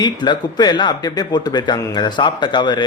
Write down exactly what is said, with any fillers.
வீட்டுல குப்பையெல்லாம் அப்படி அப்படியே போட்டு போயிருக்காங்க. சாப்பிட்ட கவரு